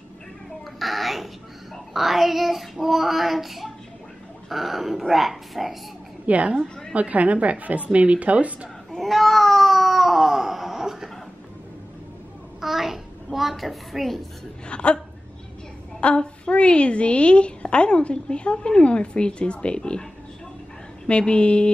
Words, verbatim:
I, I just want um, breakfast. Yeah? What kind of breakfast? Maybe toast? No! I want a freezy. A, a freezy? I don't think we have any more freezies, baby. Maybe